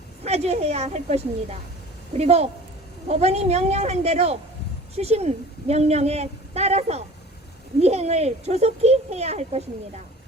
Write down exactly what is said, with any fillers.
사죄해야 할 것입니다. 그리고 법원이 명령한 대로 추심 명령에 따라서 이행을 조속히 해야 할 것입니다.